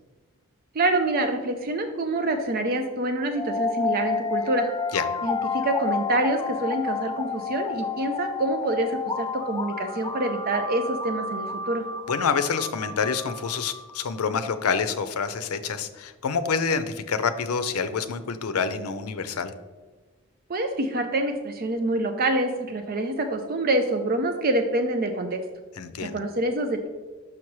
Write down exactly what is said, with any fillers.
Claro, mira, reflexiona cómo reaccionarías tú en una situación similar en tu cultura. Ya. Identifica comentarios que suelen causar confusión y piensa cómo podrías ajustar tu comunicación para evitar esos temas en el futuro. Bueno, a veces los comentarios confusos son bromas locales o frases hechas. ¿Cómo puedo identificar rápido si algo es muy cultural y no universal? Puedes fijarte en expresiones muy locales, referencias a costumbres o bromas que dependen del contexto. Entiendo. Reconocer esos detalles